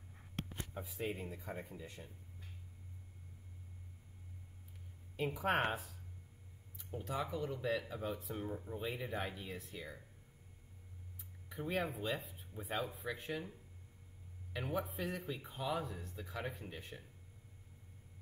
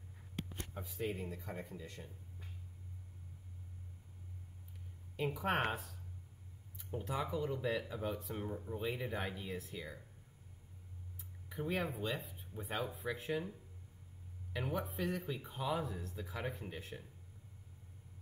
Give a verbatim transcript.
of stating the Kutta condition. In class, we'll talk a little bit about some related ideas here. Could we have lift without friction? And what physically causes the Kutta condition?